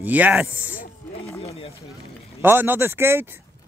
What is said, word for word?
Yes! Oh, not the skate?